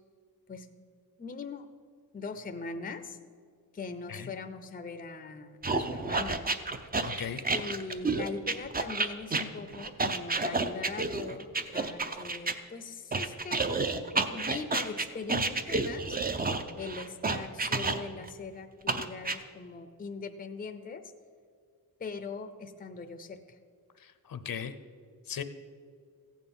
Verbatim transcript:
pues mínimo dos semanas que nos fuéramos a ver a, a su hermana. Okay. Y la idea también es un poco como ayudar a que pues este, viva, experimente más el estar solo, el hacer actividades como independientes, pero estando yo cerca. Ok, sí.